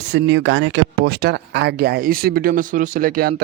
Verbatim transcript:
New गाने के poster आ गया है। इसी वीडियो में शुरू से लेके अंत